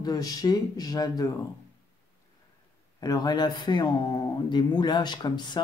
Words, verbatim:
de chez J'adore. Alors elle a fait en des moulages comme ça.